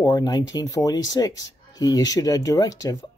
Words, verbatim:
nineteen forty-six, he issued a directive